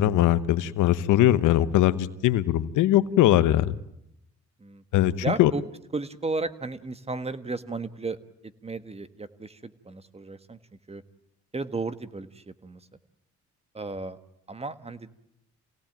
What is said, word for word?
var, arkadaşım var. Soruyorum yani o kadar ciddi mi durum diye. Yok diyorlar yani. Hımm. Eee, çünkü Ya, o bu psikolojik olarak, hani, insanları biraz manipüle etmeye de ya yaklaşıyor bana soracaksan. Çünkü bir kere doğru değil böyle bir şey yapılması. Aaa, ama, hani,